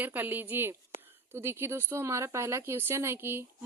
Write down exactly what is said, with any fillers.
कर लीजिए। तो देखिए दोस्तों, हमारा पहला क्वेश्चन है कि